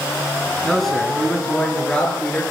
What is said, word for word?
No, sir. We were going to route leader